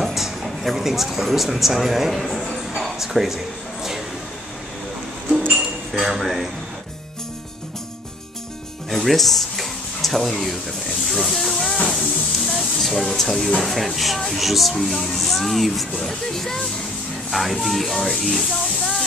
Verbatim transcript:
Everything's closed on Sunday night. It's crazy. Ferme. I risk telling you that I am drunk, so I will tell you in French. Je suis ivre. I V R E.